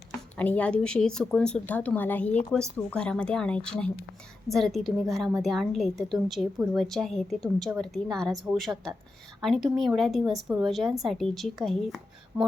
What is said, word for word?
आणि या दिवशी चुकूनसुद्धा तुम्हाला ही एक वस्तू घरामध्ये आणायची नाही. जर ती तुम्ही घरामध्ये आणले तर तुमचे पूर्वज जे आहे ते तुमच्यावरती नाराज होऊ शकतात आणि तुम्ही एवढ्या दिवस पूर्वजांसाठी जी काही